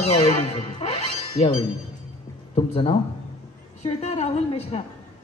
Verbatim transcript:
यावेळी तुमचं नाव? श्वेता राहुल मिश्रा.